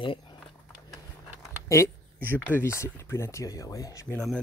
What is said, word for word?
Et, et je peux visser depuis l'intérieur, oui. Je mets la main